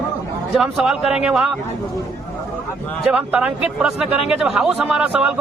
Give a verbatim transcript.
जब हम सवाल करेंगे वहाँ, जब हम तारांकित प्रश्न करेंगे, जब हाउस हमारा सवाल